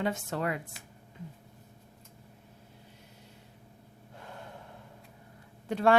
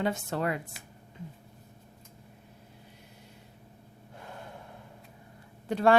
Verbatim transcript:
Ten of Swords. The Divine